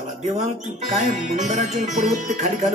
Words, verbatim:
देवा तू काय मंगराचल पर्वत ते खाली खाली